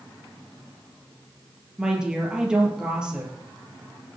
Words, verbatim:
My dear, I don't gossip.